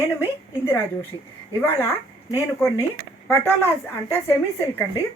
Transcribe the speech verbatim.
నేను మీ ఇందిరా జోషి. ఇవాళ నేను కొన్ని పటోలాస్ అంటే సెమీ సిల్క్ అండి,